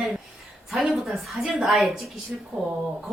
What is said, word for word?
사 학년부터는 사진도 아예 찍기 싫고